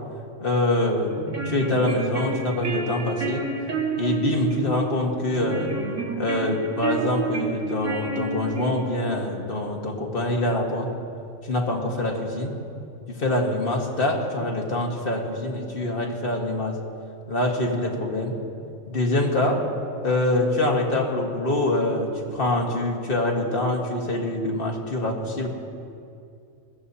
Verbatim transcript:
euh, tu es à la maison, tu n'as pas vu le temps passer, et bim, tu te rends compte que, euh, euh, par exemple, ton, ton conjoint ou bien ton, ton copain, il est à la porte, tu n'as pas encore fait la cuisine, tu fais la grimace, tac, tu arrêtes le temps, tu fais la cuisine et tu arrêtes de faire la grimace. Là, tu évites les problèmes. Deuxième cas, euh, tu es arrêté pour le boulot, euh, tu prends, tu, tu arrêtes le temps, tu essaies de, de marcher, tu raccourcis